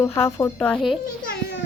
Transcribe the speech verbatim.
हा फोटो आहे.